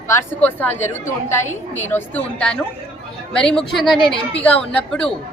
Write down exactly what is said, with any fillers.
వార్షికోత్సవాలు జరుగుతూ ఉంటాయి. నేను వస్తూ ఉంటాను. మరి ముఖ్యంగా నేను ఎంపీగా ఉన్నప్పుడు